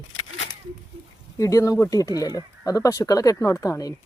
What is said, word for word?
ഇടിയൊന്നും പൊട്ടിയിട്ടില്ലല്ലോ. അത് പശുക്കളെ കെട്ടിനോടത്താണ് ഇനി.